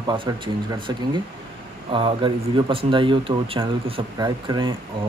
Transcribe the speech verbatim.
Password change कर सकेंगे। अगर वीडियो पसंद आई हो तो चैनल को सब्सक्राइब करें और